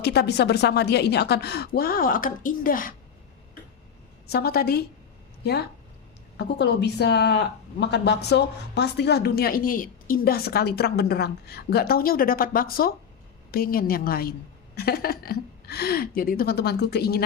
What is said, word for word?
kita bisa bersama dia, ini akan wow, akan indah. Sama tadi, ya. Aku kalau bisa makan bakso, pastilah dunia ini indah sekali, terang benderang. Nggak taunya udah dapat bakso, pengen yang lain. Jadi teman-temanku, keinginan